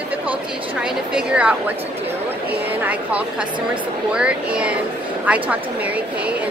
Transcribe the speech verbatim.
Difficulties trying to figure out what to do, and I called customer support and I talked to Mary Kay, and